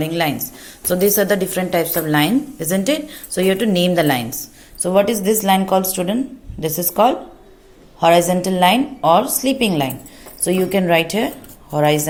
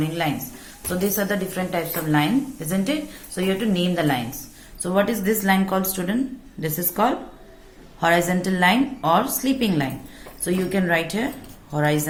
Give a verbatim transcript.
lines. So these are the different types of line, isn't it? So you have to name the lines. So what is this line called, student? This is called horizontal line or sleeping line. So you can write here horizontal